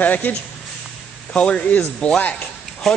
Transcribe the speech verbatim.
package. Color is black.